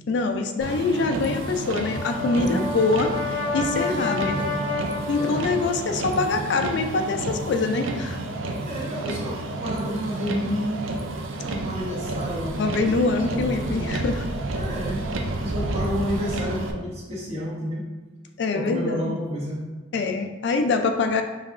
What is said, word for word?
Não, isso daí já ganha a pessoa, né? A comida boa e ser rápido. Então o negócio é só pagar caro mesmo pra ter essas coisas, né? Uma vez no ano, Felipe. Só para um aniversário muito especial, entendeu? É Pra comemorar verdade. alguma coisa. É, aí dá pra pagar